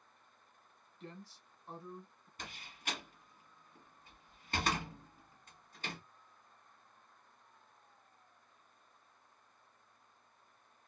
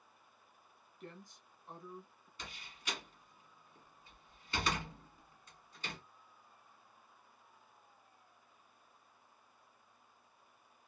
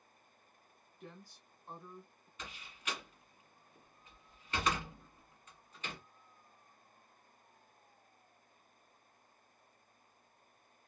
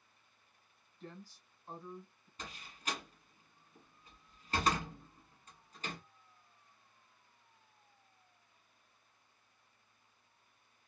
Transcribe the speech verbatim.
dense, utter